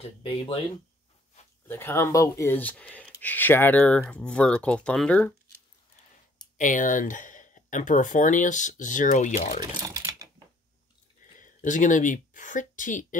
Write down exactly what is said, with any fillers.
to Beyblade. The combo is Shatter Vertical Thunder and Emperor Fornius Zero Yard. This is going to be pretty